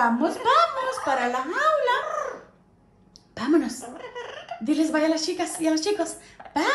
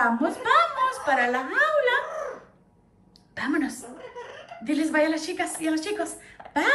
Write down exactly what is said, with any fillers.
Vamos, vamos para la jaula. Vámonos. Diles bye a las chicas y a los chicos. Bye.